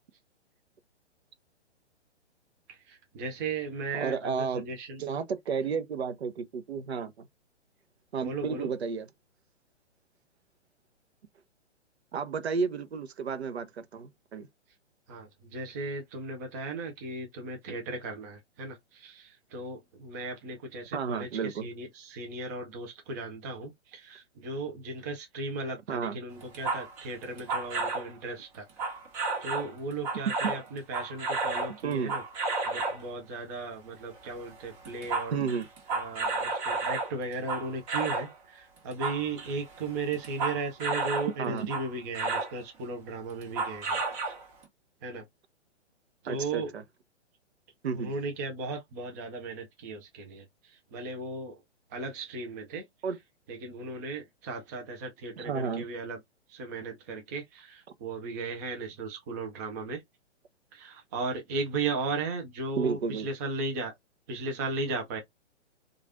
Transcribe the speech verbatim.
जैसे मैं और अगर आ, सजेशन। जहाँ तक कैरियर की बात है किसी की, हाँ हाँ हाँ, बोलो बोलो। बिल्कुल बताइए आप आप बताइए बिल्कुल, उसके बाद मैं बात करता हूँ आगे। हाँ, जैसे तुमने बताया ना कि तुम्हें थिएटर करना है है ना? तो मैं अपने कुछ ऐसे हाँ हाँ कॉलेज के बिल्कुल। सीनियर सीनियर और दोस्त को जानता हूँ, जो जिनका स्ट्रीम अलग था, हाँ लेकिन उनको क्या था, थिएटर में थोड़ा उनको इंटरेस्ट था। तो वो लोग क्या करे, अपने पैशन को फॉलो किए, है हम्म ना? ब- बहुत ज्यादा, मतलब क्या बोलते हैं, प्ले और हम्म आ, उसको एक्ट वगैरह उन्होंने किए हैं। अभी एक मेरे सीनियर ऐसे हैं जो हाँ। एन एस डी में भी गए हैं, नेशनल स्कूल ऑफ ड्रामा में भी गए हैं, है ना? तो अच्छा अच्छा। हम्म हम्म। उन्होंने क्या, बहुत बहुत ज्यादा मेहनत की है उसके लिए। भले वो अलग स्ट्रीम में थे, और लेकिन उन्होंने साथ साथ ऐसा थिएटर हाँ करके हाँ। भी अलग से मेहनत करके वो अभी गए हैं नेशनल स्कूल ऑफ ड्रामा में। और एक भैया और है जो बिल्कुल बिल्कुल। पिछले साल नहीं जा पिछले साल नहीं जा पाए,